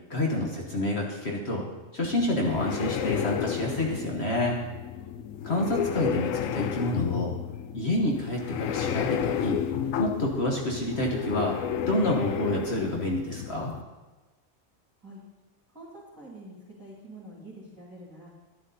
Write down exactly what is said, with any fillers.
ガイドの説明が聞けると初心者でも安心して参加しやすいですよね。観察会で見つけた生き物を家に帰ってから調べたり、もっと詳しく知りたいときはどんな方法やツールが便利ですか？はい、観察会で見つけた生き物を家で調べるなら